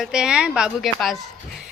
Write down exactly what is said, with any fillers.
चलते हैं बाबू के पास।